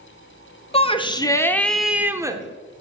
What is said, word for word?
For shame!